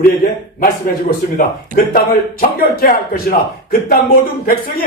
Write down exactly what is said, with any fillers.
우리에게 말씀해주고 있습니다. 그 땅을 정결케 할 것이라. 그 땅 모든 백성이